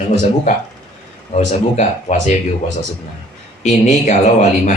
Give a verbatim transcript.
Nggak usah buka, nggak usah buka, puasa juga puasa sunnah. Ini kalau walimah